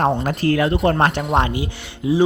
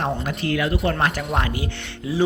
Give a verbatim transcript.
สองนาทีแล้วทุกคนมาจังหวะนี้